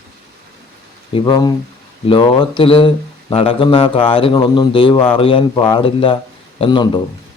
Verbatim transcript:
ഇപ്പം ലോകത്തിൽ നടക്കുന്ന കാര്യങ്ങളൊന്നും ദൈവം അറിയാൻ പാടില്ല എന്നുണ്ടോ?